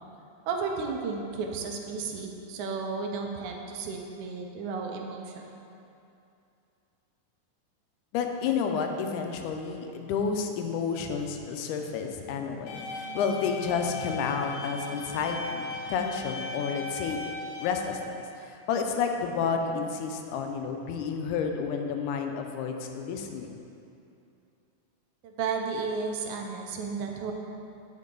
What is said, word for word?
Overthinking keeps us busy, so we don't have to sit with raw emotion. But you know what? Eventually, those emotions surface anyway. Well, they just come out as anxiety, tension, or let's say restlessness. Well, it's like the body insists on, you know, being heard when the mind avoids listening. The body is honest in that way.